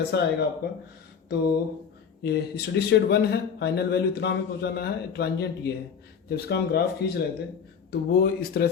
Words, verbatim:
ऐसा आएगा आपका। तो ये स्टडी स्टेट वन है, फाइनल वैल्यू इतना हमें पहुंचाना है, ट्रांजिएंट ये है। जब इसका हम ग्राफ खींच रहे थे तो वो इस तरह